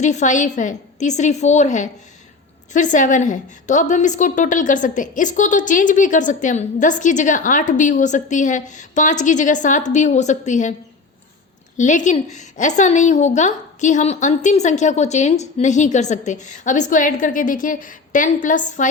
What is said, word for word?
तीसरी फाइव है, तीसरी फोर है, फिर सेवन है। तो अब हम इसको टोटल कर सकते हैं। इसको तो चेंज भी कर सकते हैं हम, दस की जगह आठ भी हो सकती है, पाँच की जगह सात भी हो सकती है, लेकिन ऐसा नहीं होगा कि हम अंतिम संख्या को चेंज नहीं कर सकते। अब इसको ऐड करके देखिए, टेन प्लस फाइव